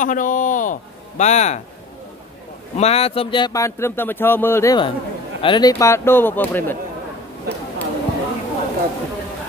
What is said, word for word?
nó ba mà xong chơi ban trâm tâm cho mưa thế mà ở đây ba đô một phần